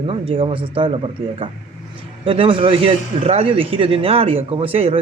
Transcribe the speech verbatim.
¿no? Llegamos hasta la parte de acá. Luego tenemos el radio de giro, el radio de giro de una área, como decía, el